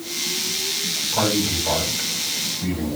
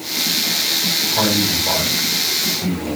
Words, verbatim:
Party fun.